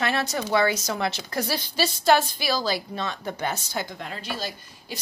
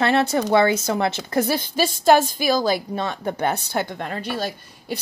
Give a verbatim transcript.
Try not to worry so much, because if this does feel like not the best type of energy, like if